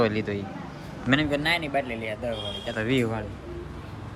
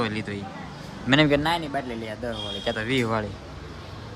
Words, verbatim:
લીધો એ મને એમ કે નાની બાટલી લે દસ વાળી ક્યાં તો વીસ વાળી